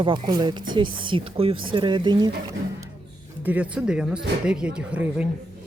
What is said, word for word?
Нова колекція з сіткою всередині. дев'ятсот дев'яносто дев'ять гривень.